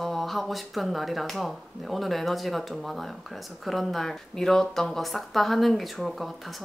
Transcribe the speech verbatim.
어, 하고 싶은 날이라서 네, 오늘 에너지가 좀 많아요. 그래서 그런 날 미뤘던 거 싹 다 하는 게 좋을 것 같아서